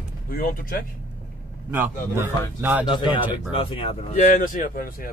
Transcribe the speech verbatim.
Do you want to check? No, no, we're fine. No, nothing happened. Check, nothing happened. Yeah, nothing happened. Nothing happened.